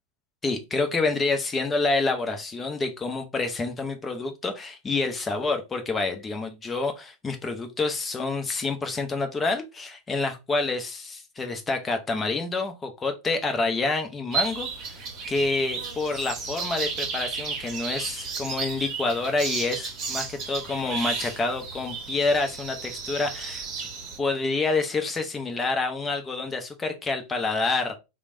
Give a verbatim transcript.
Sí, creo que vendría siendo la elaboración de cómo presento mi producto y el sabor, porque vaya, digamos, yo, mis productos son cien por ciento natural, en las cuales se destaca tamarindo, jocote, arrayán y mango, que por la forma de preparación, que no es como en licuadora y es más que todo como machacado con piedra, hace una textura, podría decirse similar a un algodón de azúcar que al paladar